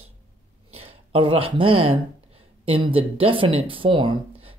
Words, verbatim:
Ar-Rahman, in the definite form,